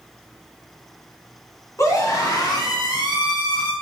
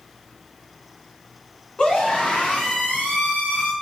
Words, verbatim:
(no speech)